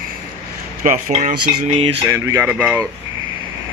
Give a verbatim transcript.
It's about four ounces in these, and we got about